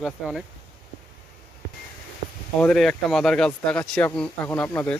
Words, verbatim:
গাছে অনেক আমাদের এই একটা মাদার গাছ দেখাচ্ছি এখন আপনাদের।